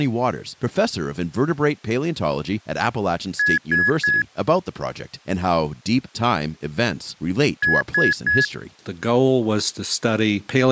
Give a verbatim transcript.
Waters, professor of invertebrate paleontology at Appalachian State University, about the project and how deep time events relate to our place in history. The goal was to study paleontology